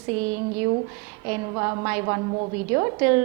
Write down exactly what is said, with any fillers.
seeing you in uh, my one more video. Till